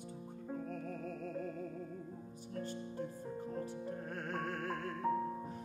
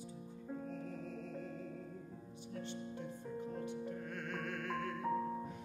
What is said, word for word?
to close each difficult day.